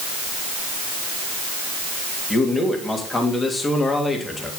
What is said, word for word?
You knew it must come to this sooner or later, Turk.